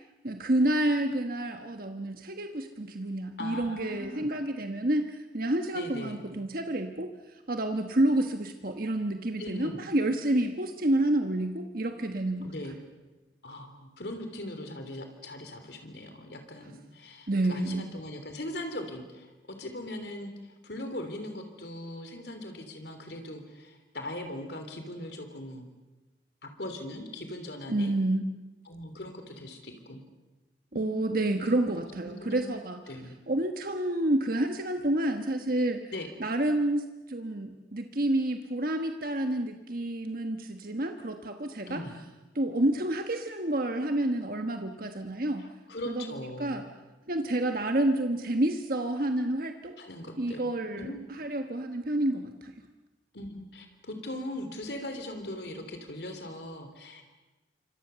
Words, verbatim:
그냥 그날 그날 '어 나 오늘 책 읽고 싶은 기분이야.' 이런 게 아. 생각이 되면은 그냥 한 시간 동안 네네. 보통 책을 읽고 '아 나 오늘 블로그 쓰고 싶어.' 이런 느낌이 들면 막 음. 열심히 포스팅을 하나 올리고 이렇게 되는 것 같아요. 네. 아 그런 루틴으로 자리 잡 자리 잡으셨네요. 약간 그 한 네. 시간 동안 약간 생산적인 어찌 보면은 블로그 올리는 것도 생산적이지만 그래도 나의 뭔가 기분을 조금 바꿔주는 기분 전환에 음. 어 그런 것도 될 수도 있고. 어 네. 그런 것 같아요. 그래서 막 네. 엄청 그 한 시간 동안 사실 네. 나름 스 좀 느낌이 '보람 있다.'라는 느낌은 주지만 그렇다고 제가 음. 또 엄청 하기 싫은 걸 하면은 얼마 못 가잖아요. 그러다 보니까 그렇죠. 그냥 제가 나름 좀 재밌어 하는 활동 하는 것들. 이걸 음. 하려고 하는 편인 것 같아요. 음. 보통 두세 가지 정도로 이렇게 돌려서